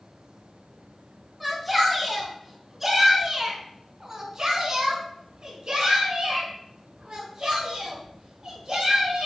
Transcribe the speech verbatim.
I'll kill you! Get out of here! I'll kill you! Get out of here! I'll kill you! Get out of here!